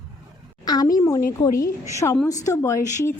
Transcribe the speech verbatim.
আমি মনে করি সমস্ত বয়সী